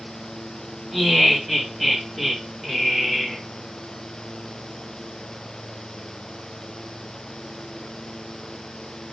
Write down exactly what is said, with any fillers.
(no speech)